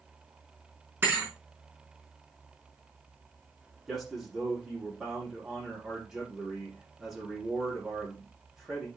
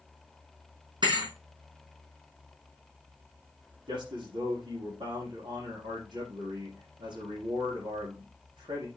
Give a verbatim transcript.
just as though he were bound to honor our jugglery as a reward of our treading,